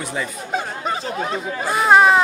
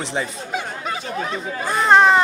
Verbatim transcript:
His life. Ah.